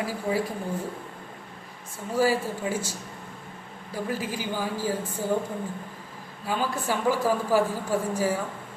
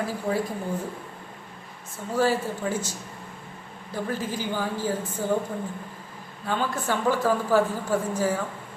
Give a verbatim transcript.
பண்ணி பிழைக்கும் போது சமுதாயத்தில் படித்து டபுள் டிகிரி வாங்கி அதுக்கு செலவு பண்ணி நமக்கு சம்பளத்தை வந்து பார்த்திங்கன்னா பதினஞ்சாயிரம்